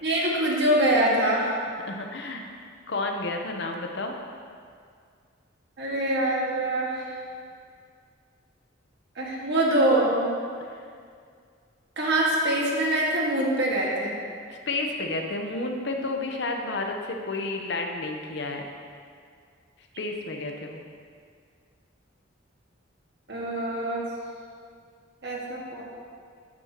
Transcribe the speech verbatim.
Plane खुद जो गया था। कौन गया था, नाम बताओ। अरे यार, वो दो कहाँ स्पेस में गए थे, मून पे गए थे। स्पेस पे गए थे, मून पे तो भी शायद भारत से कोई लैंड नहीं किया है। स्पेस में गए थे वो। अ, ऐसा कौन